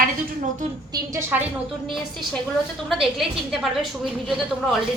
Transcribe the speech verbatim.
শাড়ি দুটো নতুন, তিনটে শাড়ি নতুন নিয়ে এসেছি, সেগুলো হচ্ছে তোমরা দেখলেই চিনতে পারবে, সুমির ভিডিওতে তোমরা অলরেডি